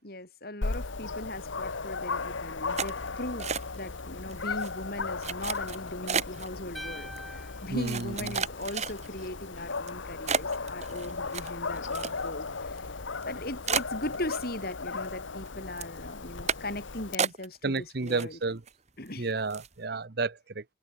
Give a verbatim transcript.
Yes, a lot of people has fought for their independence. They proved that you know being woman is not only doing the household work. Being woman is also creating our own careers, our own visions, our own goals. But it's it's good to see that you know that people are uh, you know connecting themselves to this Connecting world. themselves. Yeah, yeah, that's correct.